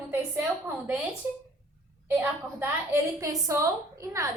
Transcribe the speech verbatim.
aconteceu com o dente? Acordar, ele pensou e nada.